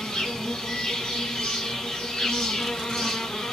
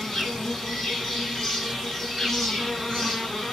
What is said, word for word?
(no speech)